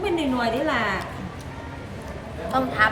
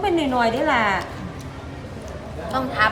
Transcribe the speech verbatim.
เป็นหน่อยๆนี่แหละต้องทับ